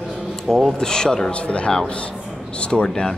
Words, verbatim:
all of the shutters for the house stored down